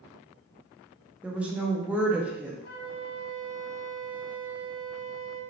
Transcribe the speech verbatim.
There was no word of his.